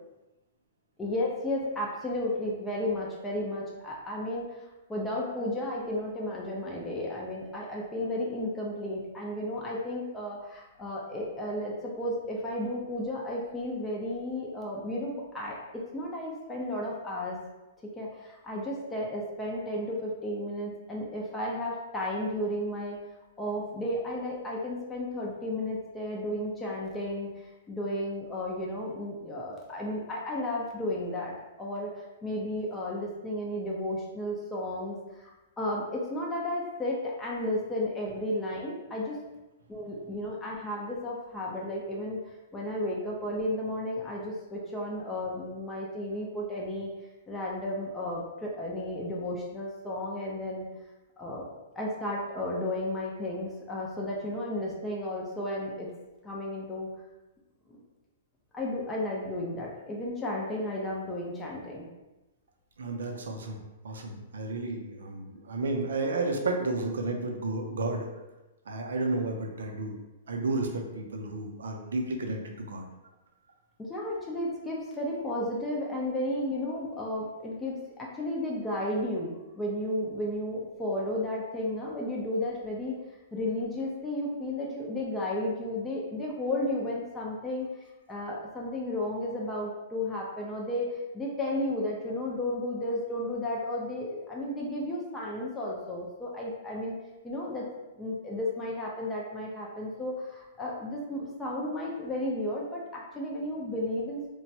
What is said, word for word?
Yes, yes, absolutely. Very much, very much. I, I mean, without puja, I cannot imagine my day. I mean, I, I feel very incomplete. And, you know, I think, uh, uh, i- uh, let's suppose if I do puja, I feel very, uh, you know, I, it's not I spend a lot of hours. Okay? I just te- spend ten to fifteen minutes. And if I have time during my off day, I like, I can spend thirty minutes there doing chanting, doing uh, you know mm, uh, I mean I, I love doing that, or maybe uh, listening any devotional songs. Um, it's not that I sit and listen every line. I just mm, you know I have this of habit, like even when I wake up early in the morning, I just switch on um, my TV, put any random uh, tr- any devotional song, and then uh, I start uh, doing my things, uh, so that you know I'm listening also, and it's coming into. I do. I like doing that. Even chanting, I love doing chanting. Uh, that's awesome. Awesome. I really, um, I mean, I, I respect those who connect with Go- God. I, I don't know why, but I do. I do respect people who are deeply connected to God. Yeah, actually, it gives very positive and very, you know, uh, it gives actually they guide you when you when you follow that thing. Now, when you do that very religiously, you feel that you they guide you. They they hold you when something. Uh, something wrong is about to happen, or they they tell you that you know don't do this, don't do that, or they I mean they give you signs also. So i i mean you know that mm, this might happen, that might happen. So uh, this m- sound might very weird, but actually when you believe in